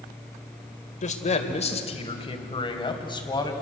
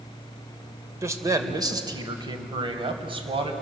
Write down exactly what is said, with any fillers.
Just then, Missus Teeter came hurrying up and squatted